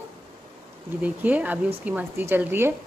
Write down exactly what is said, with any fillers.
ये देखिए अभी उसकी मस्ती चल रही है।